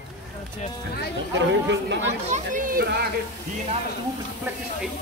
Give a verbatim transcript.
De Heuvel namens vragen hier namens de hoeveelste plekjes.